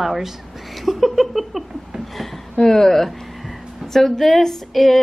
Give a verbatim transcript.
Flowers. uh, so this is